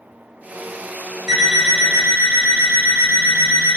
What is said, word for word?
(no speech)